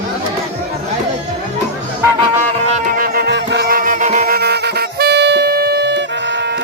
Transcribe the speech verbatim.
(no speech)